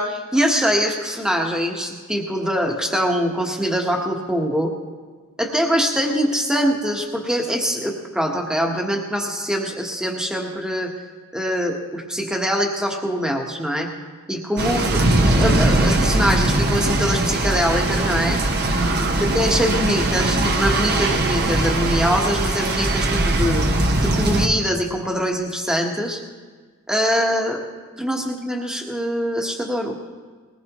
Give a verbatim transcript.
E achei as personagens, tipo, de, que estão consumidas lá pelo fungo, até bastante interessantes, porque, é, pronto, ok, obviamente que nós associamos, associamos sempre uh, os psicadélicos aos cogumelos, não é? E como as personagens ficam assim todas psicadélicas, não é? Até achei bonitas, tipo, não é bonitas, bonitas, harmoniosas, mas é bonitas, tipo, de, de coloridas e com padrões interessantes, uh, tornou-se muito menos uh, assustador.